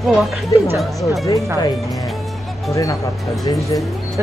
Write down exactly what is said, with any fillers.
もう分かってんじゃん。前回ね取れなかった全然。